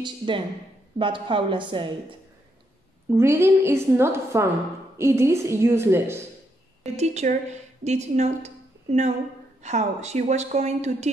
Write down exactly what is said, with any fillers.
then, but Paula said. Reading is not fun, it is useless. The teacher did not know how she was going to teach